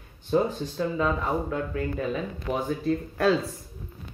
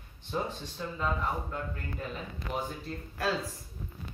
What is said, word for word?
So system dot out dot println positive else.